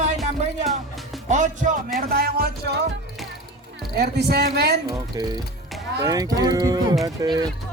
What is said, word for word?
Number nyo? ocho. Meron tayong ocho. thirty-seven. Okay. Thank you, ate.